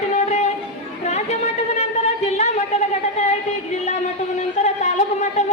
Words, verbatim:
ನೋಡ್ರಿ ರಾಜ್ಯ ಮಟ್ಟದ ನಂತರ ಜಿಲ್ಲಾ ಮಟ್ಟದ ಘಟಕ ಐತಿ. ಜಿಲ್ಲಾ ಮಟ್ಟದ ನಂತರ ತಾಲೂಕು ಮಟ್ಟದ